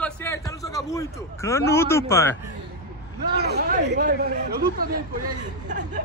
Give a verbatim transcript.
Acerta, ela joga muito. Canudo, pai. Não, vai, vai, vai. Eu nunca nem foi aí.